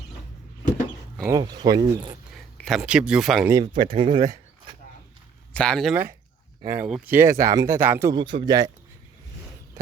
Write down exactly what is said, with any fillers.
โอ้คนทำคลิปอยู่ฝั่งนี้เปิดทางนู้นเลยสามใช่ไหมอ่าโอเคสามถ้าสามทูบลูกทูบใหญ่